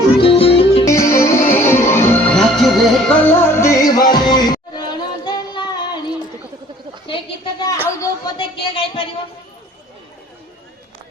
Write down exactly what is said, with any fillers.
ସେ ଗୀତଟା ଆଉ ଯୋଉ ପଦେ କିଏ ଗାଇପାରିବ?